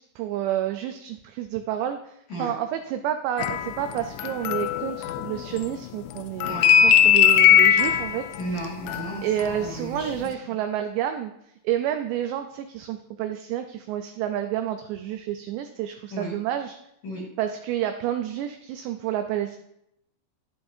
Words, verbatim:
Pour, heu, juste une prise de parole. Enfin, Ouais. en fait, c'est pas pas c'est pas parce qu'on est contre le sionisme qu'on est Ouais. contre les les juifs, en fait Non, bah, non, et c'est heu, pas la même souvent les gens, ils chose. font l'amalgame et même des gens, tu sais, qui sont pro-palestiniens, qui font aussi l'amalgame entre juifs et sionistes et je trouve ça Oui, dommage oui. parce qu'il y a plein de juifs qui sont pour la Palest